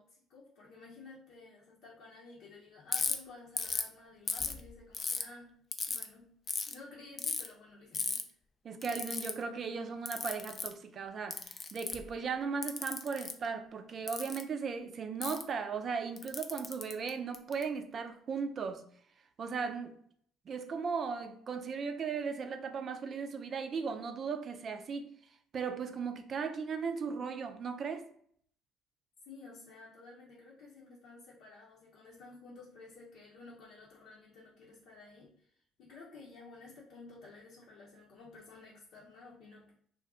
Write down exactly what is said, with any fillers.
tóxico, porque imagínate, o sea, estar con alguien que te diga, ah, tú no vas a lograr nada, y lo haces y dice como que, ah, bueno, no creí en ti, pero bueno, lo hice. Es que Alison, yo creo que ellos son una pareja tóxica, o sea, de que pues ya nomás están por estar, porque obviamente se, se nota, o sea, incluso con su bebé no pueden estar juntos, o sea, es como, considero yo que debe de ser la etapa más feliz de su vida, y digo, no dudo que sea así, pero pues como que cada quien anda en su rollo, ¿no crees? Sí, o sea, totalmente, creo que siempre están separados y cuando están juntos parece que el uno con el otro realmente no quiere estar ahí. Y creo que ya, bueno, a este punto tal vez de su relación como persona externa, opino